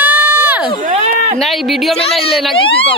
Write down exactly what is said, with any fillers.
नहीं वीडियो में नहीं लेना किसी को।